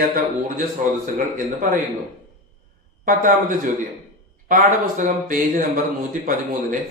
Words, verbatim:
ഊർജ സ്രോതസ്സുകൾ എന്ന് പറയുന്നു. പത്താമത്തെ ചോദ്യം, പാഠപുസ്തകം പേജ് നമ്പർ നൂറ്റി പതിമൂന്നിലെ